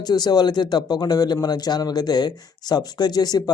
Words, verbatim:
చూసే వాళ్ళైతే తప్పకుండా వెళ్ళి మన ఛానల్కి అయితే సబ్స్క్రైబ్ చేసి